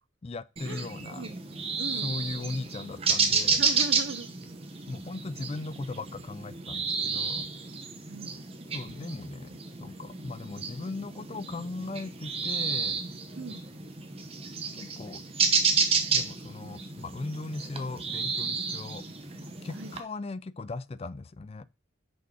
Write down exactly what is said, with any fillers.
やってるような、そういうお兄ちゃんだったんで、もうほんと自分のことばっか考えてたんですけど、そうでもね、なんかまあでも自分のことを考えてて、結構でもその、まあ、運動にしろ勉強にしろ結果はね結構出してたんですよね。